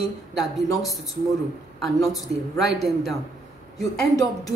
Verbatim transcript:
that belongs to tomorrow and not today. Write them down. You end up doing